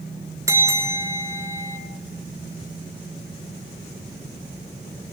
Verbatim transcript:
(no speech)